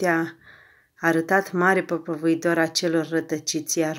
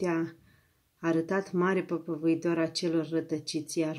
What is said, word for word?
putea arătat mare propovăitor a celor rătăciți, iar